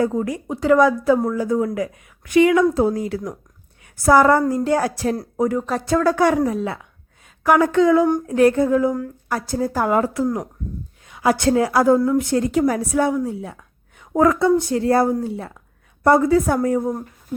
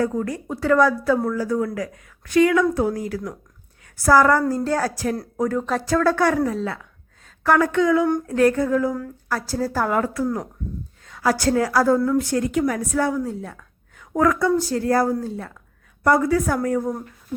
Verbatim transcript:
കൂടി ഉത്തരവാദിത്തമുള്ളതുകൊണ്ട് ക്ഷീണം തോന്നിയിരുന്നു. സാറ, നിന്റെ അച്ഛൻ ഒരു കച്ചവടക്കാരനല്ല. കണക്കുകളും രേഖകളും അച്ഛനെ തളർത്തുന്നു. അച്ഛന് അതൊന്നും ശരിക്കും മനസ്സിലാവുന്നില്ല. ഉറക്കം ശരിയാവുന്നില്ല. പകുതി സമയവും